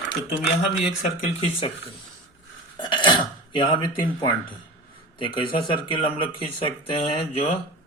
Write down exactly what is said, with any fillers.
तो तुम यहाँ भी एक सर्किल खींच सकते हो। यहाँ भी तीन पॉइंट है, तो कैसा सर्किल हम लोग खींच सकते हैं जो